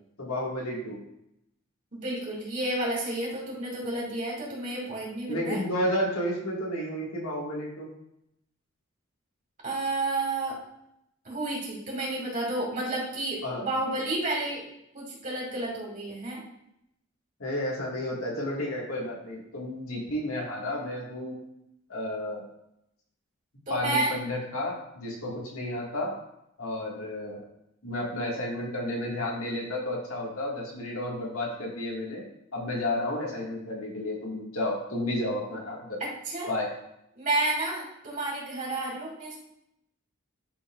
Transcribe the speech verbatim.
तो बाहुबली टू। बिल्कुल ये वाला सही है, तो तुमने तो गलत दिया है, तो तुम्हें ये पॉइंट नहीं मिल रहा है। लेकिन दो हज़ार चौबीस में तो नहीं हुई थी बाहुबली टू। आ, हुई थी, तुम्हें नहीं पता तो मतलब कि और बाहुबली पहले कुछ गलत गलत हो गई है, हैं? है, ऐसा नहीं होता है। चलो ठीक है, कोई बात नहीं, तुम जीती मैं हारा। मैं हूँ अ, तो पानी मैं पंडित का, जिसको कुछ नहीं आता। और अ, मैं अपना असाइनमेंट करने में ध्यान दे लेता तो अच्छा होता। दस मिनट और बर्बाद कर दिए मैंने। अब मैं जा रहा हूँ असाइनमेंट करने के लिए, तुम जाओ, तुम भी जाओ अपना काम करो। अच्छा, बाय। मैं ना तुम्हारे घर आ रही हूँ अपने